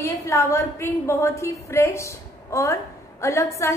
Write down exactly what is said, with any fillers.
ये flower print बहुत ही fresh और अलग सा